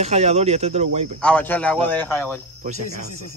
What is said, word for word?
Es rallador y este te lo wipe. Ah, va a echarle agua de rallador. Por si acaso. Sí, sí, sí, sí.